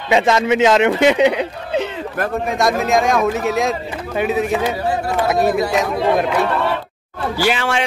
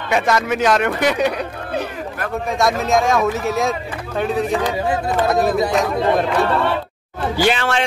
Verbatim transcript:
पहचान में नहीं आ रहे होंगे। मैं कुछ पहचान में नहीं आ रहा है। होली के लिए तगड़ी तरीके से। बाकी मिलते हैं तुमको घर पे। ये हमारे